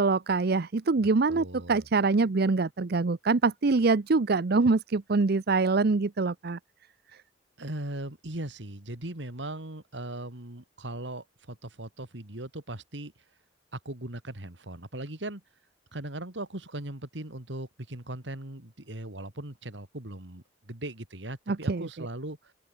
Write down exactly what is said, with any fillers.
Kalau Kakak, itu gimana tuh Kak, Betul. caranya biar nggak terganggu? Kan pasti lihat juga dong meskipun di-silent gitu loh, Kak. Mmm, iya sih. Jadi memang, mmm, kalau foto-foto, video tuh pasti aku gunakan handphone. Apalagi kan kadang-kadang tuh aku suka nyempetin untuk bikin konten di eee, walaupun channel-ku belum gede gitu ya, tapi Oke aku oke. selalu